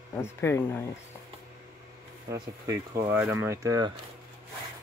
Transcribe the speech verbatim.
That's pretty nice. That's a pretty cool item right there.